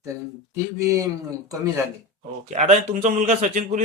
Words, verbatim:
ती बी कमी झाली. ओके. आता तुमचा मुलगा सचिन पुरी